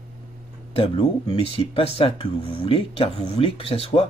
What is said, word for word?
tableau, mais c'est pas ça que vous voulez, car vous voulez que ça soit